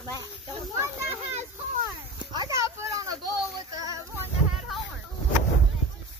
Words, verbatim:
The one that has horns. I got put on a bull with the one that had horns.